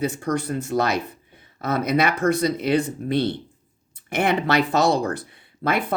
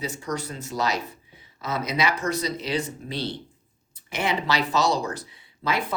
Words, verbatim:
this person's life. Um, and that person is me and my followers. My